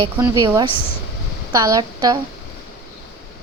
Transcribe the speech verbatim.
এখন ভিউয়ার্স কালারটা